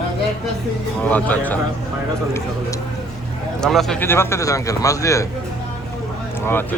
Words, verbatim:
ও আচ্ছা আচ্ছা, আমরা আজকে কি দিয়ে ভাত খেতেছি আঙ্কেল? মাছ দিয়ে? ও আচ্ছা।